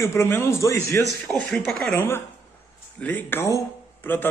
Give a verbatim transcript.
Pelo menos uns dois dias ficou frio pra caramba. Legal pra tá